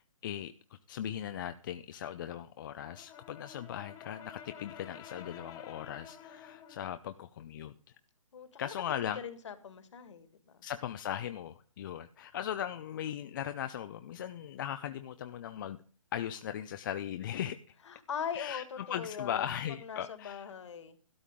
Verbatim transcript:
Eh, sabihin na nating isa o dalawang oras, kapag nasa bahay ka nakatipid ka ng isa o dalawang oras sa pagco-commute. Oo, tsaka Kaso nga makatipid ka lang rin sa pamasahe, 'di ba? sa pamasahe mo, 'yun. Kaso lang may naranasan mo ba, minsan nakakalimutan mo ng mag-ayos na rin sa sarili. Ay, oo, totoo kapag sa 'yan, 'pag bahay ka. nasa bahay.